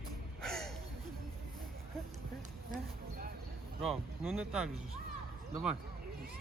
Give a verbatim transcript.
Ром, ну не так же ж. Давай.